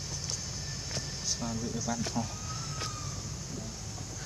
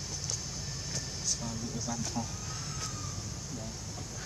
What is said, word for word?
Sao lựa văn thọ